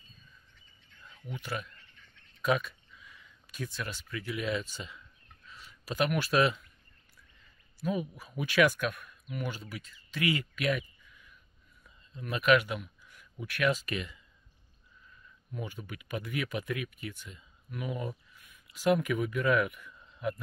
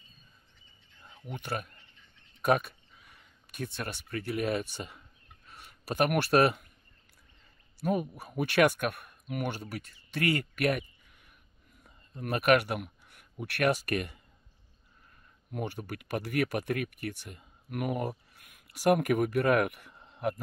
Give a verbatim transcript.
утро, как птицы распределяются. Потому что, ну, участков может быть три-пять, на каждом участке может быть по две, по три птицы. Но самки выбирают